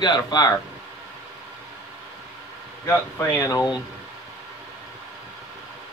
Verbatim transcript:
Got a fire. Got the fan on.